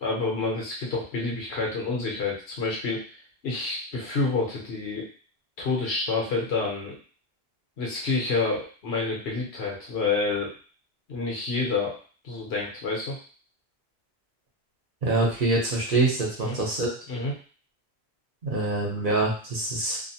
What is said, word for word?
aber man es gibt auch Beliebigkeit und Unsicherheit. Zum Beispiel, ich befürworte die Todesstrafe, dann riskiere ich ja meine Beliebtheit, weil nicht jeder so denkt, weißt du? Ja, okay, jetzt verstehe ich's, jetzt macht das Sinn. Mhm. Ähm, ja, das ist